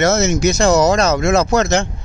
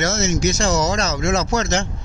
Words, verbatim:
De limpieza ahora abrió la puerta